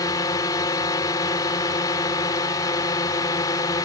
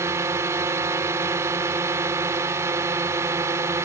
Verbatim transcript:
(no speech)